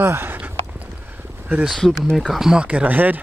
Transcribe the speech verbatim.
Uh, there is Supermega market ahead.